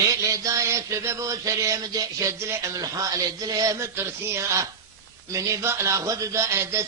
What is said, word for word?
لداية سبب سريم شد من حال دريم ترسيا من فعل خد دا